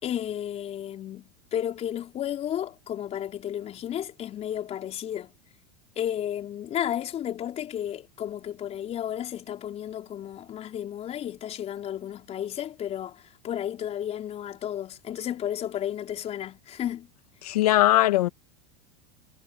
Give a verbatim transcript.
Em, pero que el juego, como para que te lo imagines, es medio parecido. Em, nada, es un deporte que como que por ahí ahora se está poniendo como más de moda y está llegando a algunos países, pero por ahí todavía no a todos. Entonces por eso por ahí no te suena. Claro.